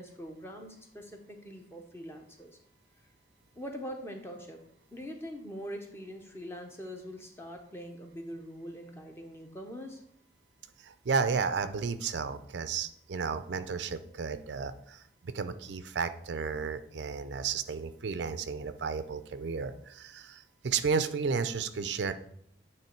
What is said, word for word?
programs specifically for freelancers. What about mentorship? Do you think more experienced freelancers will start playing a bigger role in guiding newcomers? Yeah, yeah, I believe so. Because, you know, mentorship could uh, become a key factor in uh, sustaining freelancing in a viable career. Experienced freelancers could share